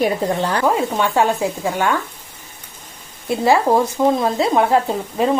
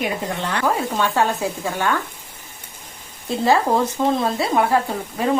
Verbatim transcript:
எடுத்துக்கலாம். இதுக்கு மசாலா சேர்த்துக்கலாம். இந்த ஒரு ஸ்பூன் வந்து மிளகாத்தூள், வெறும்